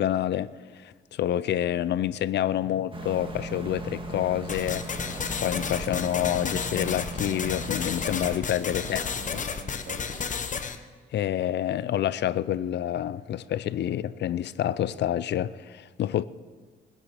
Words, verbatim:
canale, solo che non mi insegnavano molto, facevo due o tre cose, poi mi facevano gestire l'archivio, quindi mi sembrava di perdere tempo. E ho lasciato quel- quella specie di apprendistato, stage, dopo